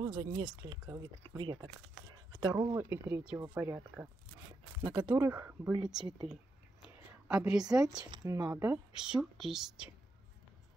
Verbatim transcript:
роза несколько веток второго и третьего порядка, на которых были цветы. Обрезать надо всю кисть.